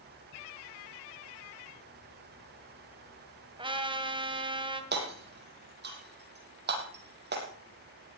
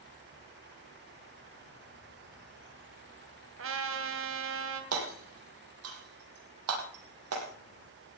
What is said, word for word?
(no speech)